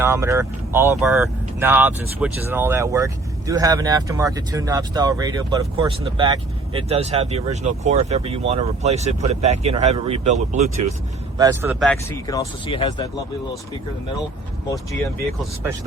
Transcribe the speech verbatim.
all of our knobs and switches and all that work. Do have an aftermarket tune knob style radio, but of course in the back it does have the original core if ever you want to replace it, put it back in, or have it rebuilt with Bluetooth. But as for the back seat, you can also see it has that lovely little speaker in the middle. Most G M vehicles, especially